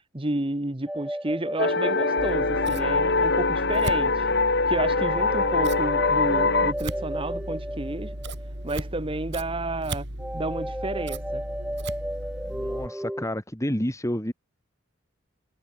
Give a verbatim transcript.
de de pão de queijo, eu acho bem gostoso, assim, é um pouco diferente, porque eu acho que junta um pouco do do tradicional do pão de queijo, mas também dá dá uma diferença. Nossa, cara, que delícia ouvir